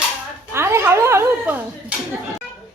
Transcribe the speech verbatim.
अरे हळूहळू पण